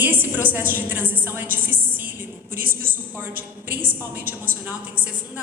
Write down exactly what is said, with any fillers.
Esse processo de transição é dificílimo, por isso que o suporte, principalmente emocional, tem que ser fundamental.